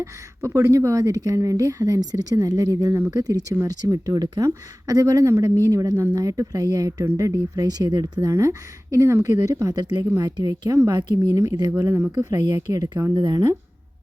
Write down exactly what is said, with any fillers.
അപ്പോൾ പൊടിഞ്ഞു പോകാതിരിക്കാൻ വേണ്ടി അതനുസരിച്ച് നല്ല രീതിയിൽ നമുക്ക് തിരിച്ചു മറിച്ചും ഇട്ട് കൊടുക്കാം. അതേപോലെ നമ്മുടെ മീൻ ഇവിടെ നന്നായിട്ട് ഫ്രൈ ആയിട്ടുണ്ട്, ഡീപ് ഫ്രൈ ചെയ്തെടുത്തതാണ്. ഇനി നമുക്കിതൊരു പാത്രത്തിലേക്ക് മാറ്റി വയ്ക്കാം. ബാക്കി മീനും ഇതേപോലെ നമുക്ക് ഫ്രൈ ആക്കി എടുക്കാവുന്നതാണ്.